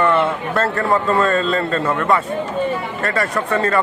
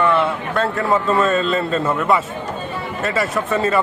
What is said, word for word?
ব্যাংকের মাধ্যমে লেনদেন হবে, বাস এটাই সবচেয়ে নিরাপদ।